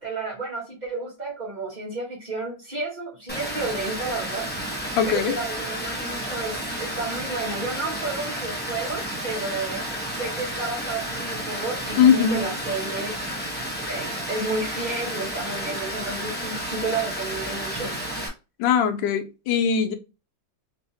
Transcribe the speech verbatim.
Te la, bueno, si te gusta como ciencia ficción, sí es, sí es violenta, la verdad. Ok. La mucho es, está muy buena. Yo no juego videojuegos, pero sé que está basado en videojuegos y uh-huh. que la serie es, es muy fiel y está muy bien. Entonces sí te la recomiendo mucho. Ah, ok. Y